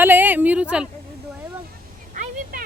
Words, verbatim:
चल ए मीरू चल.